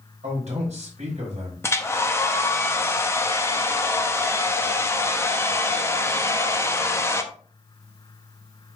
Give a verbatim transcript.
Oh, don't speak of them.